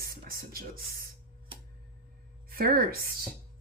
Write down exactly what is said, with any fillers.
messages. Thirst.